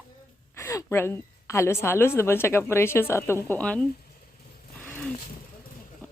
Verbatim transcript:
Murag halos-halos naman siya ka presyo sa atong kuan.